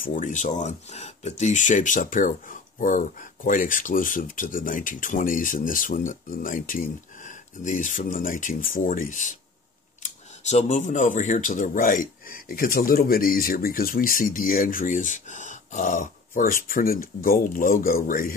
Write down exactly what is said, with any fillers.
forties on. But these shapes up here were quite exclusive to the nineteen twenties, and this one, the nineteen, these from the nineteen forties. So moving over here to the right, it gets a little bit easier because we see DeAndrea's uh, first printed gold logo right here.